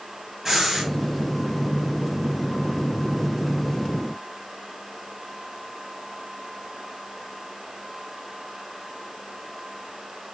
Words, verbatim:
(no speech)